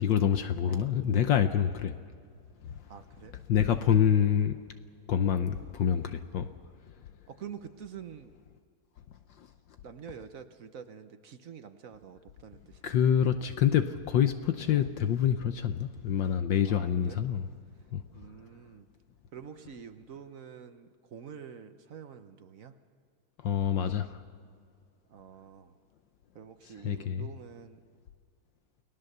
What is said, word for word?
이걸 너무 잘 모르나? 내가 알기로는 그래. 아 그래? 내가 본 것만 보면 그래. 어. 어 그러면 그 뜻은 남녀 여자 둘 다 되는데 비중이 남자가 더 높다는 뜻이야. 그렇지. 근데 거의 스포츠의 대부분이 그렇지 않나? 웬만한 메이저 아, 아닌 그래? 이상. 어. 어. 음 그럼 혹시 이 운동은 공을 사용하는 운동이야? 어 맞아. 어 그럼 혹시 세 이 개. 운동은